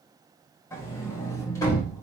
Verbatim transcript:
(no speech)